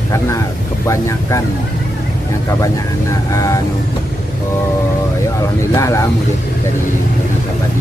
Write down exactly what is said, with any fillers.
karena kebanyakan yang kebanyakan anu oh ya alhamdulillah lah murid dari nasabah